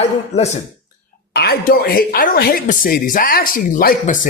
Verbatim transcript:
I don't listen. I don't hate. I don't hate Mercedes. I actually like Mercedes.